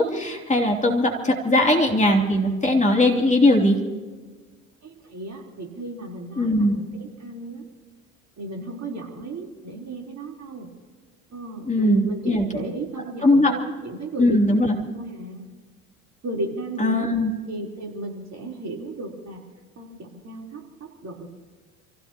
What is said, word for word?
hay là tông giọng chậm rãi, nhẹ nhàng thì nó sẽ nói lên những cái điều gì? Cái này á, thì khi mà mình nói bằng Ừm. tiếng Anh á, thì mình hông có giỏi để nghe cái đó đâu. Ờ, mình Ừm, mình chỉ để ý tông giọng tông giọng. thôi, những cái người Việt ừm, đúng Nam rồi. mình thôi à. Người Việt Nam mình á, À. thì thì mình sẽ hiểu được là tông giọng cao thấp, tốc độ.